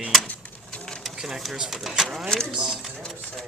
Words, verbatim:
The connectors for the drives.